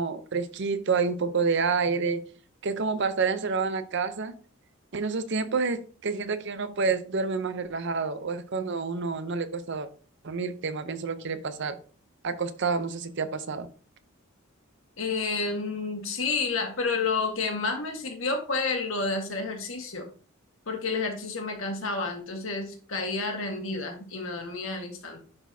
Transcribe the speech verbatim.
fresquito, hay un poco de aire, que es como para estar encerrado en la casa. En esos tiempos es que siento que uno pues duerme más relajado, o es cuando uno no le cuesta dormir, que más bien solo quiere pasar acostado, no sé si te ha pasado. Em, sí, la- pero lo que más me sirvió fue lo de hacer ejercicio, porque el ejercicio me cansaba, entonces caía rendida y me dormía al instante.